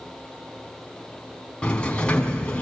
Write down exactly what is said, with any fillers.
(no speech)